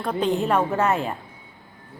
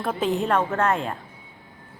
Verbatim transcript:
เขาตีให้เราก็ได้อ่ะ